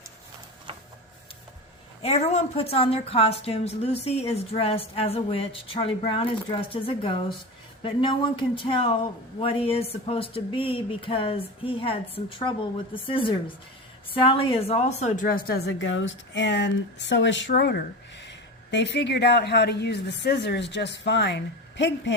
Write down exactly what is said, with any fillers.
Everyone puts on their costumes. Lucy is dressed as a witch. Charlie Brown is dressed as a ghost. But no one can tell what he is supposed to be because he had some trouble with the scissors. Sally is also dressed as a ghost, and so is Schroeder. They figured out how to use the scissors just fine. Pigpen